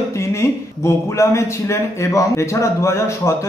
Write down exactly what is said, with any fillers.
তিনি গোকুলামে ছিলেন এবং এছাড়া দু হাজার সতেরো